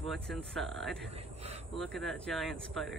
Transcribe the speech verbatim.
What's inside? Look at that giant spider.